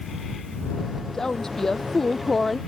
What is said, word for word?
Don't be a fool, Corn.